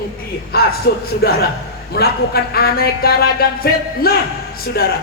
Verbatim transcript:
Hasut saudara, melakukan aneka ragam fitnah saudara.